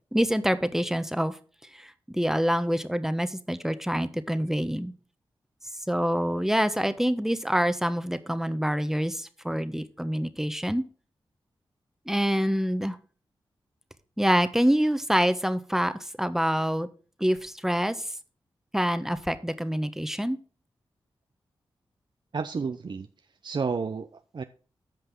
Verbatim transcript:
misinterpretations of the uh, language or the message that you're trying to conveying. So yeah, so I think these are some of the common barriers for the communication. And yeah, can you cite some facts about if stress can affect the communication? Absolutely. So